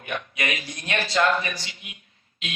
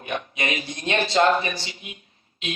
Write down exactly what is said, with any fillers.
गया, यानी linear charge density